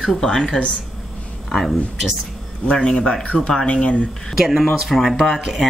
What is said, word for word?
coupon because I'm just learning about couponing and getting the most for my buck. And